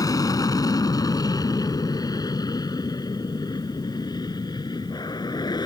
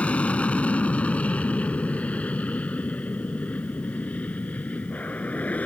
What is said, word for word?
(no speech)